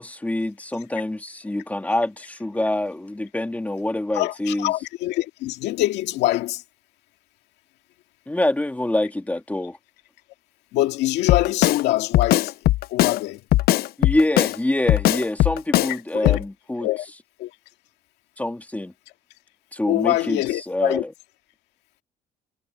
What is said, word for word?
sweet. Sometimes you can add sugar depending on whatever How, it how is. do you take it? Do you take it white? Me, I don't even like it at all. But it's usually sold as white over there. Yeah, yeah, yeah. Some people um put something to Over make it here, they buy uh it.